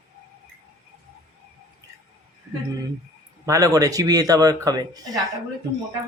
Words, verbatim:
ভালো করে চিবিয়ে তারপর খাবে।